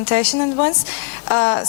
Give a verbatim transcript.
presentation at once. Uh,